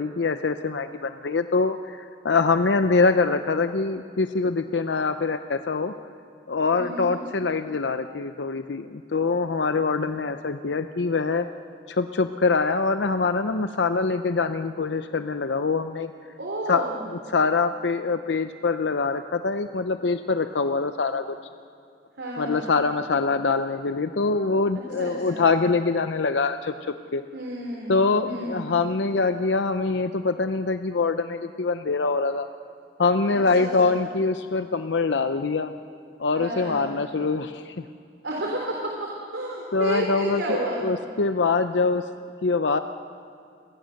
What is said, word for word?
कि ऐसे-ऐसे मैगी बन रही है, तो अ, हमने अंधेरा कर रखा था कि किसी को दिखे ना या फिर ऐसा हो और हुँ, टॉर्च से लाइट जला रखी थी थोड़ी-सी। तो हमारे वार्डन ने ऐसा किया कि वह छुप-छुप कर आया और ना हमारा ना मसाला लेके जाने की कोशिश करने लगा। वो हमने सा ओह! सारा पे अ, पेज पर लगा रखा था एक मतलब पेज पर रखा हुआ था सारा कुछ। हाँ, मतलब हाँ। सारा मसाला डालने के लिए, तो वो अच्छा, अ, अच्छा। उठा के लेके जाने लगा छुप-छुप के। तो हुँ, हुँ। हमने क्या किया, हमें ये तो पता नहीं था कि वार्डन है क्योंकि वो अंधेरा हो रहा था। हमने अच्छा, लाइट अच्छा। ऑन की, उस पर कंबल डाल दिया और हाँ, उसे हाँ। मारना शुरू कर दिया। तो मैं फिर फिर कहूँगा क्या कि हुआ? उसके बाद जब उसकी आवाज़